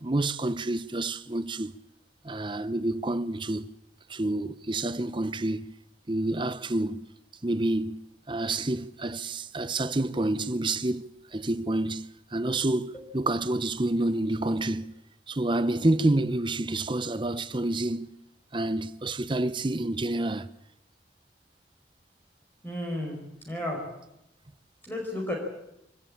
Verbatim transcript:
most countries just want to uh, maybe come to to a certain country, you have to maybe uh, sleep at at certain point, maybe sleep at a point, and also look at what is going on in the country. So I've been thinking maybe we should discuss about tourism and hospitality in general. Hmm. Yeah. Let's look at